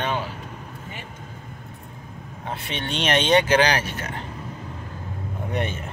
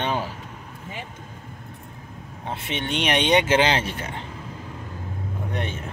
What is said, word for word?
Não, a filinha aí é grande, cara. Olha aí, ó.